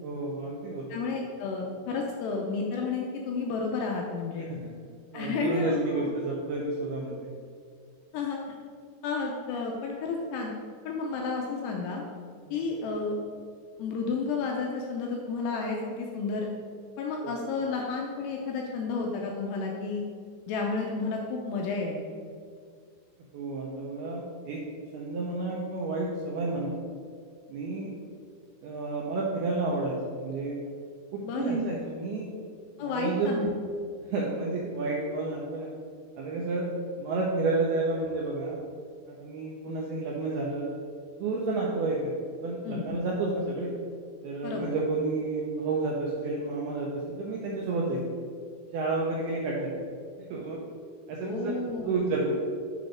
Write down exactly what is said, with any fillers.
हो, अगदी बरोबर. त्यामुळे अ, खरंच अ, मी तर म्हणेन की तुम्ही बरोबर आहात म्हणजे. कारण अ, अंमलबजावणी करतोय सतत मी स्वतःमध्ये. हां, क पण खरंच छान. पण मग मला असं सांगा, की अ, मृदुंग वाजवायचा छंद तर तुम्हाला आहेच, किती सुंदर. पण मग हो. असं लहानपणी एखादा छंद होता का तुम्हाला, की ज्यामुळे तुम्हाला खूप मजा यायची? हो, आता बघा एक छंद म्हणा किंवा वाईट सवय म्हणा, मी अ, मला फिरायला आवडायचं. म्हणजे बरं. कुठेही जायचो मी. मग मला वाईट जर सांगा. म्हणजे वाईट पण आता आता कसं मला फिरायला जायला म्हणजे बघा, आता मी कोणाचंही लग्न झालं, दूरचं नातेवाईक आहे, पण हं, लग्नाला जातोच ना सगळे. तर बरोबर. माझ्या कोणी भाऊ जात असतील, मामा जात असतील, तर मी त्यांच्यासोबत जायचो. शाळा वगैरे गेली का ठीक आहे. मग असं कसं ओह! रोज जातो.